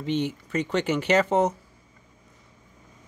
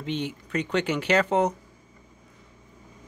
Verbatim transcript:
Be pretty quick and careful.